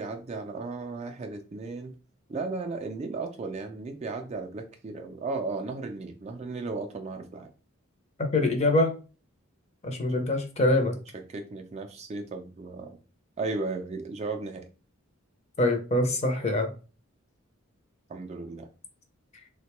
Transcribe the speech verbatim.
بيعدي على اه واحد اتنين. لا لا لا، النيل أطول، يعني النيل بيعدي على بلاد كتير أوي. اه اه نهر النيل، نهر النيل هو أطول نهر في العالم. آخر إجابة عشان ما ترجعش في كلامك. شككني في نفسي. طب آه، أيوه أيوه، جواب نهائي. طيب خلاص، صح يعني. الحمد لله.